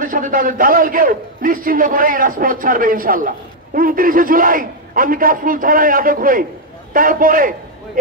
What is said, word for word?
সাথে তাদের দালালকেও নিশ্চিহ্ন করে রাজপথ ছাড়বে ইনশাআল্লাহ। উনত্রিশে জুলাই আমি কাফরুল থানায় আটক হই, তারপরে